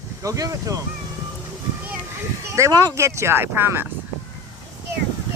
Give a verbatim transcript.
Go give it to them. I'm scared. I'm scared. They won't get you, I promise.